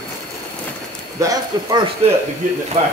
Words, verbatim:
That's the first step to getting it back